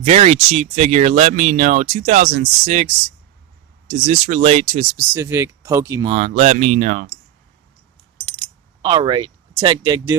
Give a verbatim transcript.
Very cheap figure. Let me know. two thousand six. Does this relate to a specific Pokemon? Let me know. Alright. Tech Deck Dude.